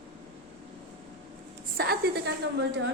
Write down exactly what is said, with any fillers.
Saat ditekan tombol down,